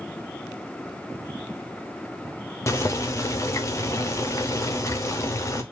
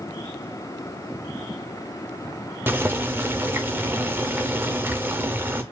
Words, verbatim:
(no speech)